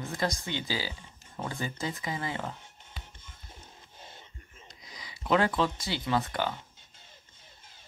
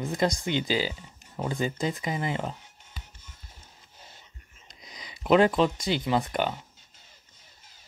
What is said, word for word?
難しすぎて、俺絶対使えないわ。これこっち行きますか。